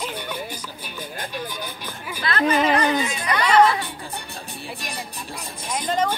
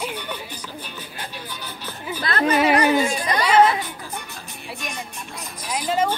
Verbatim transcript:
Ahí viene el papel. Ahí no le gusta.